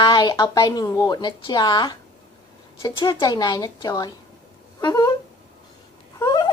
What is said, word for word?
เอาไปหนึ่งโหวตนะจ๊ะฉันเชื่อใจนายนะจอย